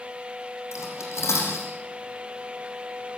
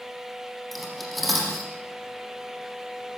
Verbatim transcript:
(no speech)